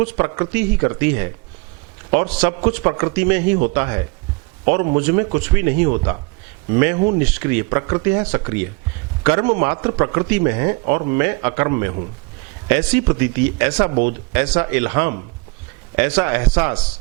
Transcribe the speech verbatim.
कुछ प्रकृति ही करती है और सब कुछ प्रकृति में ही होता है और मुझ में कुछ भी नहीं होता। मैं हूं निष्क्रिय, प्रकृति है सक्रिय। कर्म मात्र प्रकृति में है और मैं अकर्म में हूं। ऐसी प्रतीति, ऐसा बोध, ऐसा इल्हाम, ऐसा एहसास